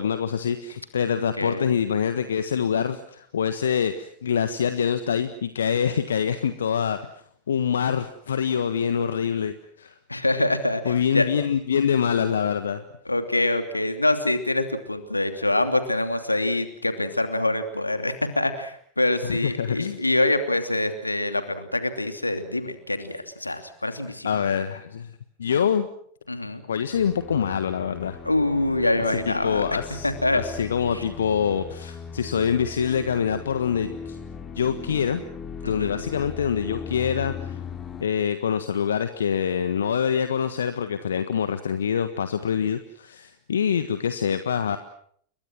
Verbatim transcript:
una cosa así, te transportes y imagínate que ese lugar o ese glaciar ya no está ahí y cae y caiga en toda un mar frío bien horrible. O bien, bien, bien de malas, la verdad. Ok, ok. No, sí, tienes tu punto. De hecho, ambos tenemos ahí que pensar mejor el poder. Pero sí. Y oye, pues, este, la pregunta que te hice de ti, ¿qué harías? A ver, yo... Pues yo soy un poco malo, la verdad. Uh, ya, así, ya, tipo, ya. Así, así como tipo, si soy invisible, caminar por donde yo quiera, donde básicamente donde yo quiera, eh, conocer lugares que no debería conocer porque estarían como restringidos, paso prohibido, y tú que sepas